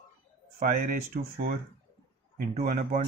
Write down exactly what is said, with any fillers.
five raised to four into one upon